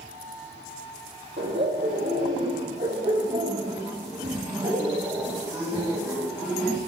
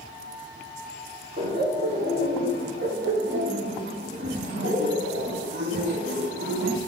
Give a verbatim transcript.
(no speech)